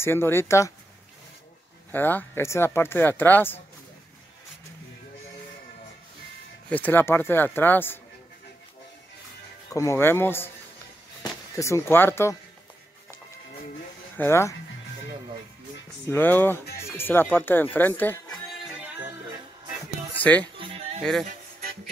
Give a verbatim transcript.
Haciendo ahorita, ¿verdad? Esta es la parte de atrás. Esta es la parte de atrás. Como vemos, este es un cuarto, ¿verdad? Luego, esta es la parte de enfrente. Sí, mire.